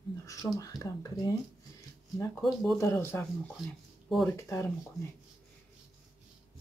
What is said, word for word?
نوش رو محکم کردیم نکن با درازک میکنیم باریکتر میکنیم